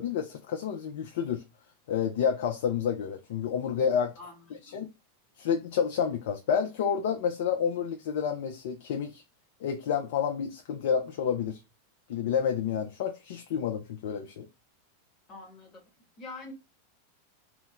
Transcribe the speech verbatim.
ve sırt kasımız bizim güçlüdür e, diğer kaslarımıza göre. Çünkü omurgayı ayakta tuttuğu için sürekli çalışan bir kas. Belki orada mesela omurilik zedelenmesi, kemik, eklem falan bir sıkıntı yaratmış olabilir. Bilemedim yani. Şu an hiç duymadım çünkü öyle bir şey. Anladım. Yani